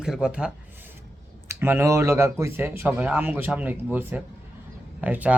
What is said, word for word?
মুখের কথা মানে ওই লোক কইছে সবাই আমাকে সামনে বলছে এটা